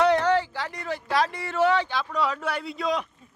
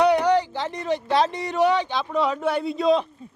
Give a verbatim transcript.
ગાડી રોજ ગાડી રોજ આપણો હડો આવી ગયો.